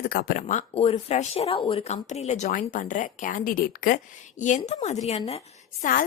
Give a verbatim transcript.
அதுக்கப்புறமா ஒரு ஃப்ரெஷரா ஒரு கம்பெனில ஜாயின் பண்ற கேண்டிடேட்க்கு எந்த மாதிரியான